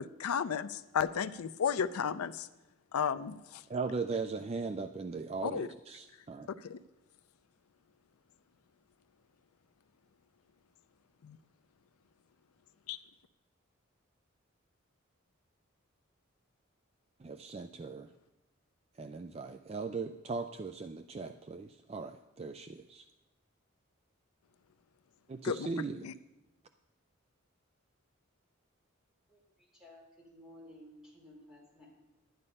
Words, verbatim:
comments. I thank you for your comments. Um, Elder, there's a hand up in the audience. Okay. okay. I have sent her an invite. Elder, talk to us in the chat, please. All right, there she is. Good to see you.